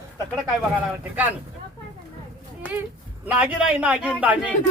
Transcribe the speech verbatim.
तकडं काय बघायला लागलं ठिकाण नागिन आहे नागिन नागिन